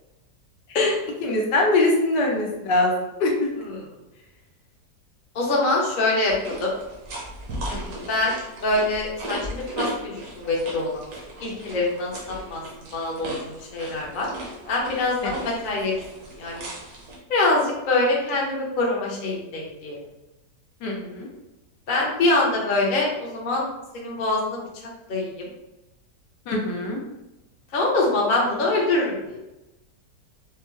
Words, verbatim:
İkimizden birisinin ölmesi lazım. Hımm. O zaman şöyle yapalım. Ben böyle sence kas gücü kuvvetli olan, ilkelerinden sapmazsın, bağlı olduğum şeyler var. Ben biraz daha Evet. materyalist, yani birazcık böyle kendimi koruma şeyini de ekleyelim. Hı hı. Ben bir anda böyle o zaman senin boğazına bıçak dayayayım. Hı hı. Tamam o zaman ben bunu öldürürüm.